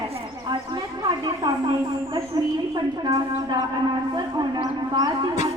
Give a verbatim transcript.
ਅੱਜ ਮੈਂ ਤੁਹਾਡੇ ਸਾਹਮਣੇ ਕਸ਼ਮੀਰੀ ਪੰਛੀਆਂ ਦਾ ਅਨਾਸਰ ਆਉਣਾ ਬਾਅਦ